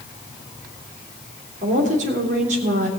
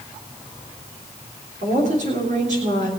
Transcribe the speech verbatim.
I wanted to arrange my